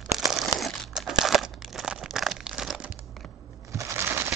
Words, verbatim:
(no speech)